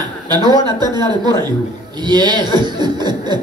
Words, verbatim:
Na no wona tani ari muraihu. Yes.